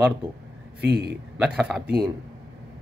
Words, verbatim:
برضه في متحف عابدين